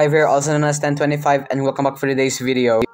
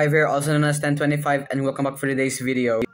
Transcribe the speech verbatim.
Hi there, also known as ten twenty-five, and welcome back for today's video.